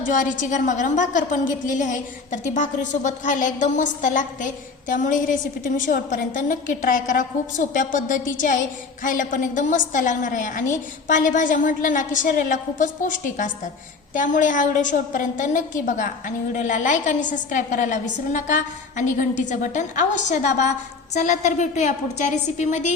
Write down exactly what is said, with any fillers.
ज्वारीची गरमागरम भाकर पण घेतलेली आहे, तर ती भाकरीसोबत खायला एकदम मस्त लागते। त्यामुळे ही रेसिपी तुम्ही शेवटपर्यंत नक्की ट्राय करा। खूप सोप्या पद्धतीची आहे, खायला पण एकदम मस्त लागणार आहे आणि पालेभाज्या म्हटलं ना की शरीराला खूपच पौष्टिक असतात। त्यामुळे हा व्हिडिओ शेवटपर्यंत नक्की बघा आणि व्हिडिओला लाईक आणि सबस्क्राईब करायला विसरू नका आणि घंटीचं बटन अवश्य दाबा। चला तर भेटूया पुढच्या रेसिपीमध्ये।